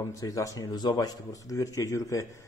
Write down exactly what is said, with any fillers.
coś zacznie luzować, to po prostu wywiercie dziurkę